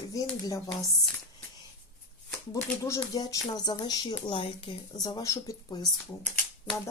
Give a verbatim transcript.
він для вас. Буду дуже вдячна за ваші лайки, за вашу підписку.